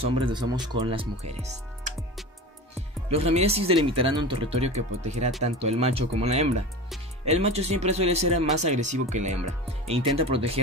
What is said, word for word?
hombres lo somos con las mujeres. Los Ramírezis delimitarán un territorio que protegerá tanto el macho como la hembra. El macho siempre suele ser más agresivo que la hembra e intenta proteger